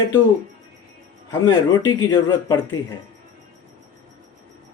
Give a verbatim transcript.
तो हमें रोटी की ज़रूरत पड़ती है।